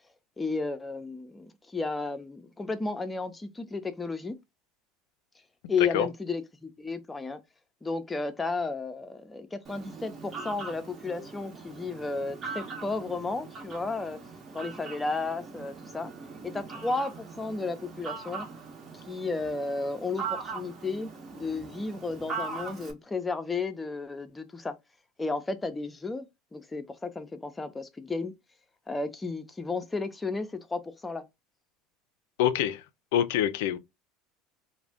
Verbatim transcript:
et euh, qui a complètement anéanti toutes les technologies. Et il n'y a même plus d'électricité, plus rien. Donc, euh, tu as euh, quatre-vingt-dix-sept pour cent de la population qui vivent euh, très pauvrement, tu vois, euh, dans les favelas, euh, tout ça. Et tu as trois pour cent de la population qui euh, ont l'opportunité de vivre dans un monde préservé de, de tout ça. Et en fait, tu as des jeux, donc c'est pour ça que ça me fait penser un peu à Squid Game, euh, qui, qui vont sélectionner ces trois pour cent-là. Ok, ok, ok.